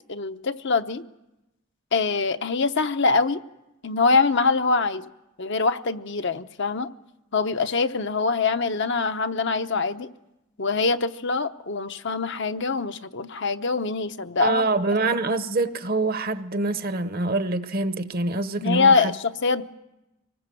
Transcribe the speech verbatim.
الطفلة دي آه هي سهلة قوي ان هو يعمل معاها اللي هو عايزه، غير واحدة كبيرة، انت فاهمة؟ هو بيبقى شايف ان هو هيعمل اللي انا هعمل اللي انا عايزه عادي، وهي طفلة ومش فاهمة حاجة ومش هتقول حاجة، ومين هيصدقها؟ اه، بمعنى قصدك هو حد مثلا، اقول لك فهمتك، يعني قصدك ان هو هي حد. الشخصية